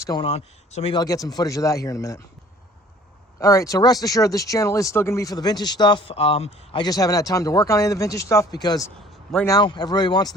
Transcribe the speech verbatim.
going on. So maybe I'll get some footage of that here in a minute. All right, so rest assured, this channel is still going to be for the vintage stuff. Um, I just haven't had time to work on any of the vintage stuff because right now everybody wants